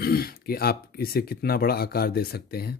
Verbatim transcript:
कि आप इसे कितना बड़ा आकार दे सकते हैं।